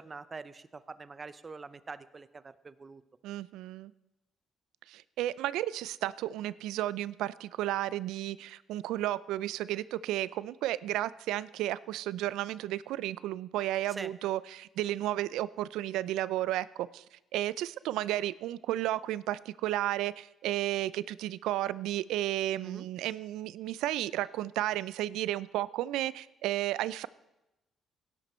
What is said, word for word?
giornata è riuscito a farne magari solo la metà di quelle che avrebbe voluto. Mh-mh. E magari c'è stato un episodio in particolare di un colloquio, visto che hai detto che comunque grazie anche a questo aggiornamento del curriculum poi hai Sì. avuto delle nuove opportunità di lavoro, ecco. Ehm, c'è stato magari un colloquio in particolare, ehm, che tu ti ricordi, Mh-mh. ehm, e mi mi sai raccontare, mi sai dire un po' come, ehm, hai fa